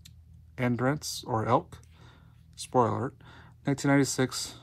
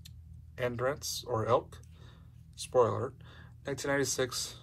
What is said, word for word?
Endurance, or Elk. Spoiler alert. nineteen ninety-six,